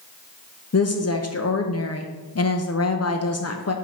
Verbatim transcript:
This is extraordinary, and as the rabbi does not quite